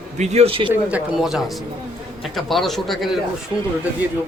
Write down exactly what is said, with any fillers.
ভিডিওর শেষে কিন্তু একটা মজা আছে, একটা বারোশো টাকার এরকম সুন্দর এটা দিয়ে দিও